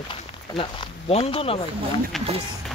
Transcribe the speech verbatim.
না বন্ধ না ভাই।